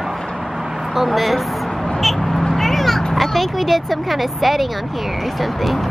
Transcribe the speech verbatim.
on this. I think we did some kind of setting on here or something.